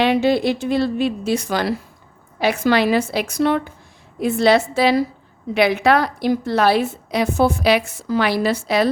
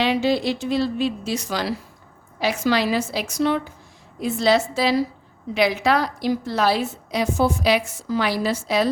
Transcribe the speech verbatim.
and it will be this one, x minus x naught is less than delta implies f of x minus L